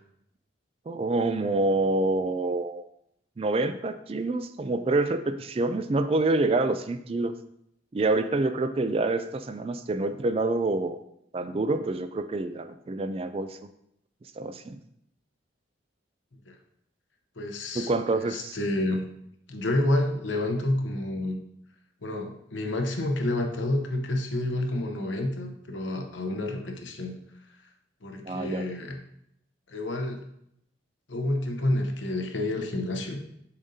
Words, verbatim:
como noventa kilos, como tres repeticiones. No he podido llegar a los cien kilos. Y ahorita yo creo que ya estas semanas que no he entrenado tan duro, pues yo creo que ya, ya ni hago eso que estaba haciendo. Pues, ¿tú cuánto haces? Este, yo igual levanto como, bueno, mi máximo que he levantado creo que ha sido igual como noventa, pero a, a una repetición. Ah, ya. Porque igual hubo un tiempo en el que dejé de ir al gimnasio